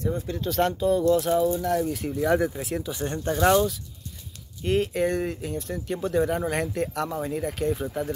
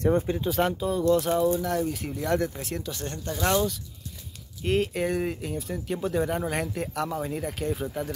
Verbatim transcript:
El Espíritu Santo goza una visibilidad de trescientos sesenta grados y el, en estos tiempos de verano la gente ama venir aquí a disfrutar de